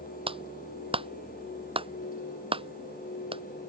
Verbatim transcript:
(no speech)